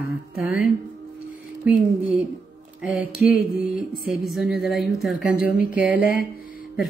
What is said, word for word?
Eh? Quindi eh, chiedi, se hai bisogno dell'aiuto dell'Arcangelo Michele per